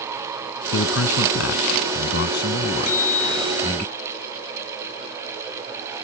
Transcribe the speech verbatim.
So the prince went back and brought some more. And